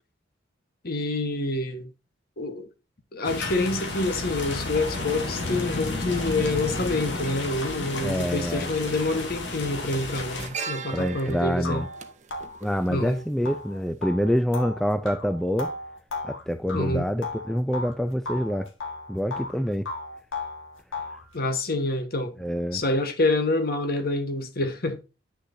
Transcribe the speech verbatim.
E o- a diferença é que, assim, os do Xbox tem um jogo que é lançamento, né? O, o do PlayStation ainda demora um tempinho pra entrar na, na Pra plataforma entrar, deles né? lá. Ah, mas é Hum. assim mesmo, né? Primeiro eles vão arrancar uma prata boa, até quando dá, Hum. depois eles vão colocar pra vocês lá. Igual aqui também. Ah, sim, é, então. Isso aí eu acho que é normal, né, da indústria.